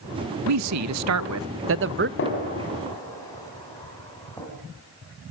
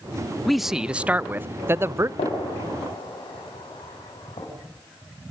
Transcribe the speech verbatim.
We see, to start with, that the vert...